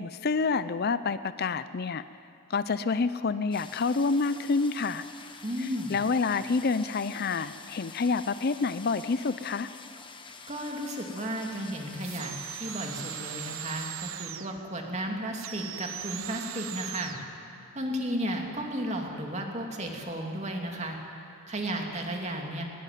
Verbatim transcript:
เสื้อหรือว่าใบประกาศเนี่ยก็จะช่วยให้คนเนี่ยอยากเข้าร่วมมากขึ้นค่ะอืมแล้วเวลาที่เดินชายหาดเห็นขยะประเภทไหนบ่อยที่สุดคะก็รู้สึกว่าจะเห็นขยะที่บ่อยสุดเลยนะคะก็คือพวกขวดน้ำพลาสติกกับถุงพลาสติกนะคะบางทีเนี่ยก็มีหลอดหรือว่าพวกเศษโฟมด้วยนะคะขยะแต่ละอย่างเนี่ย